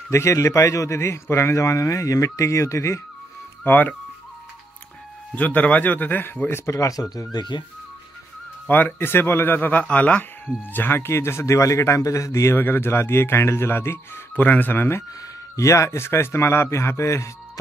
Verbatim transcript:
देखिए लिपाई जो होती थी पुराने ज़माने में ये मिट्टी की होती थी और जो दरवाजे होते थे वो इस प्रकार से होते थे देखिए। और इसे बोला जाता था आला, जहाँ की जैसे दिवाली के टाइम पे जैसे दिए वगैरह जला दिए, कैंडल जला दी पुराने समय में, या इसका इस्तेमाल आप यहाँ पे